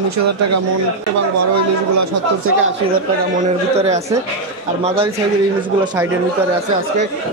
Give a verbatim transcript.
উনিশ হাজার টাকা মন এবং বড় ইলিশগুলো সত্তর থেকে আশি হাজার টাকা মনের ভিতরে আছে আর মাঝারি সাইজের ইলিশগুলো ষাটের ভিতরে আছে। আজকে